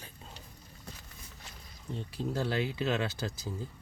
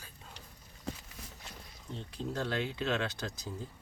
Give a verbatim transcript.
కింద లైట్గా రస్ట్ వచ్చింది.